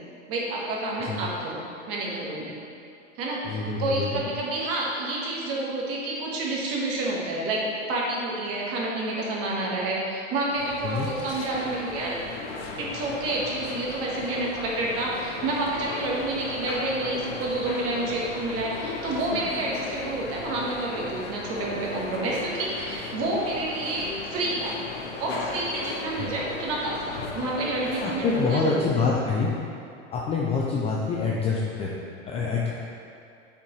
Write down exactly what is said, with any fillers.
भई आपका काम है जी, आप करो, मैं नहीं करूँगी। है ना? जी, बिल्कुल, कोई बिल्कुल। कभी-कभी हाँ, ये चीज़ ज़रूर होती है कि कुछ डिस्ट्रीब्यूशन होता है, लाइक पार्टी हो रही है, खाने-पीने का सामान आ रहा है, वहाँ पे अगर थोड़ा हुँ, बहुत कम-ज़्यादा हो जाता है, यार इट्स ओके, चीज़ ये तो वैसे भी अनएक्सपेक्टेड था। मैं वहाँ पे जाके लड़ूँगी नहीं कि भई भई नहीं सबको दो दो मिला है, मुझे एक एक मिला है। तो वो मेरे लिए एडजस्टेबल होता है, वहाँ मैं कर लेती हूँ इतना छोटे-मोटे कॉम्प्रोमाइज़ क्योंकि वो मेरे लिए फ्री है और फ्री में जितना मिल जाए उतना काफ़ी है। वहाँ पे लड़ने की आपने एक ज़रूरत बहुत अच्छी बात कही। आपने एक बहुत अच्छी बात की एडजस्ट अ, एड